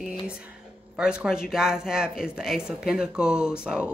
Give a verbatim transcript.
These first card you guys have is the Ace of Pentacles. So